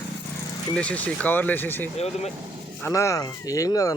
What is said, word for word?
కిందేసేసి కవర్లు వేసేసి అన్నా ఏం కదా